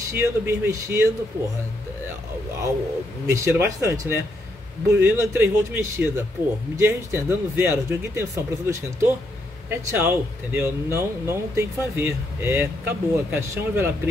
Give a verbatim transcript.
Mexendo, bem mexendo, porra. Mexendo bastante, né? Bobina de três volts mexida, pô, medir resistência dando zero, joguei tensão, processador esquentou, é tchau, entendeu? Não, não tem que fazer, é, acabou, caixão e vela preta.